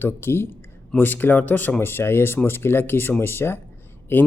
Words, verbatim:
তো কি মুশকিলা অর্থ সমস্যা, আইএস মুশকিলা কি সমস্যা, ইন